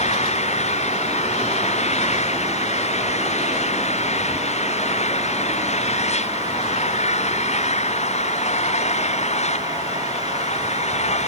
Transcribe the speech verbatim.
(no speech)